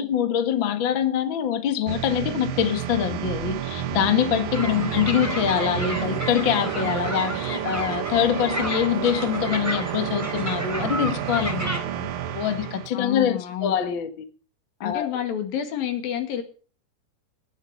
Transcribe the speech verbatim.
మూడు రోజులు మాట్లాడంగానే what is what అనేది మనకు తెలుస్తదండి అది. దాన్ని బట్టి మనం కంటిన్యూ చేయాలా? లేదా ఇక్కడికే ఆపేయాలా? వా ఆహ్, థర్డ్ పర్సన్ ఏ ఉద్దేశ్యంతో మనల్ని అప్రోచ్ అవుతున్నారు అది తెలుసుకోవాలండి మనం. ఓహ్! అది ఖచ్చితంగా అవును. అవును. తెలుసుకోవాలి అది. అంటే ఆహ్ వాళ్ళ ఉద్దేశ్యం ఏంటి అని తెల్